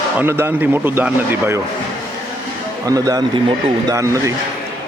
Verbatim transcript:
અન્નદાનથી મોટું દાન નથી ભાઈઓ, અન્નદાનથી મોટું દાન નથી.